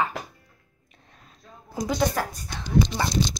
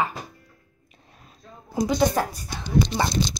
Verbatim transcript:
Komputer set. Mbak.